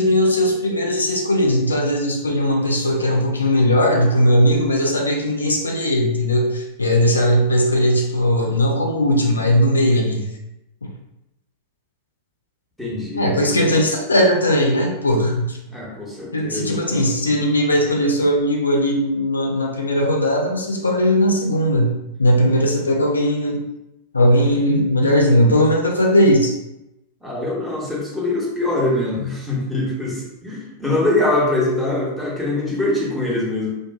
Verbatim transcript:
iam ser os primeiros a ser escolhidos. Então, às vezes, eu escolhi uma pessoa que era um pouquinho melhor do que o meu amigo, mas eu sabia que ninguém escolhia ele, entendeu? E aí eu deixava ele para escolher, tipo, não como último, mas no meio ali. É, com escritor de Santana também, né? Pô, se, tipo assim, se ninguém vai escolher seu amigo ali na, na primeira rodada, você escolhe ele na segunda. Na primeira você pega alguém, alguém melhorzinho. Pelo menos eu fazia isso. Eu não ligava pra isso, eu tava, tava querendo me divertir com eles mesmo.